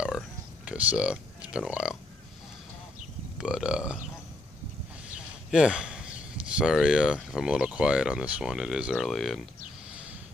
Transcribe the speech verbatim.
hour because uh, it's been a while. But uh, yeah, sorry uh, if I'm a little quiet on this one. It is early and